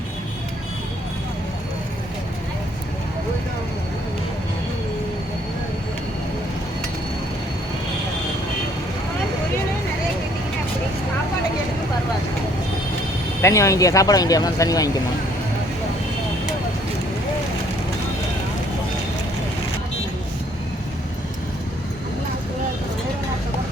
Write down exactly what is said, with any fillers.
தண்ணி வாங்கிட்டியா? சாப்பாடு வாங்கிட்டியா? தண்ணி வாங்கிக்கமா?